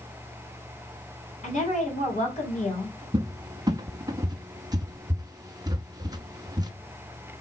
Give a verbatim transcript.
I never ate a more welcome meal.